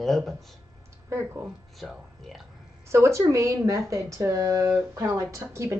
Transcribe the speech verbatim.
it opens. Very cool. So, yeah. So what's your main method to kind of like t keep in